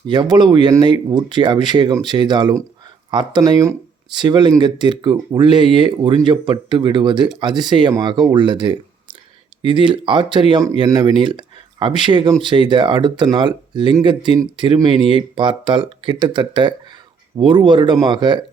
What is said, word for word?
எவ்வளவு எண்ணெய் ஊற்றி அபிஷேகம் செய்தாலும் அத்தனையும் சிவலிங்கத்திற்கு உள்ளேயே உறிஞ்சப்பட்டு விடுவது அதிசயமாக உள்ளது. இதில் ஆச்சரியம் என்னவெனில், அபிஷேகம் செய்த அடுத்த நாள் லிங்கத்தின் திருமேனியை பார்த்தால் கிட்டத்தட்ட ஒரு வருடமாக